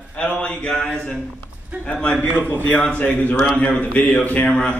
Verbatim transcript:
at all you guys and at my beautiful fiance who's around here with the video camera.